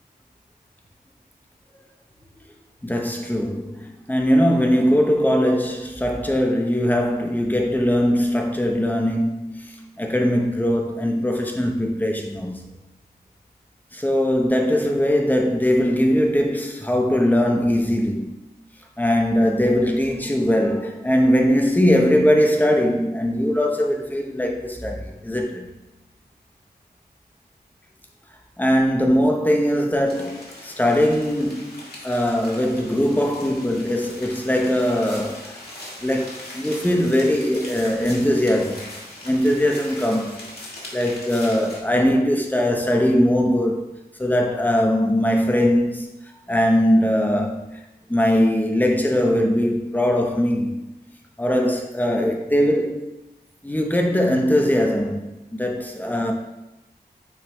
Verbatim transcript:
That's true. And you know, when you go to college, structure you have to, you get to learn structured learning, academic growth, and professional preparation also. So that is a way that they will give you tips how to learn easily, and uh, they will teach you well. And when you see everybody studying, and you will also will feel like to study, isn't it? And the more thing is that studying uh, with a group of people is it's like a like you feel very uh, enthusiasm. Enthusiasm comes like uh, I need to stu- study more good so that um, my friends and uh, my lecturer will be proud of me, or else uh, they will. You get the enthusiasm. That's uh,